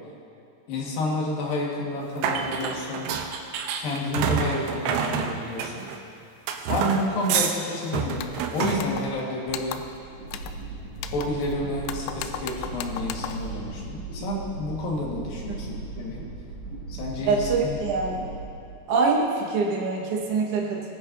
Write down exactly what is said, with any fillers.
İnsanları daha yakından tanıyabiliyorsun. Kendini daha yakından tanıyabiliyorsun. Ben bu konuda kaçınıyorum. O yüzden herhalde böyle hobilerimi sıkı sıkı tutmam niyesinde olmuştum. Sen bu konuda ne düşünüyorsun? Yani, sence... Evet, yani aynı fikirdeyim. Yani kesinlikle katılıyorum.